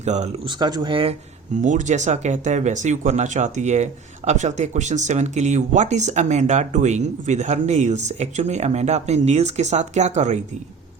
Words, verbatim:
Girl, उसका जो है मूड जैसा कहता है वैसे ही करना चाहती है। अब चलते हैं क्वेश्चन सेवन के लिए। What is Amanda doing with her nails? Actually में अमेंडा अपने नेल्स के साथ क्या कर रही थी?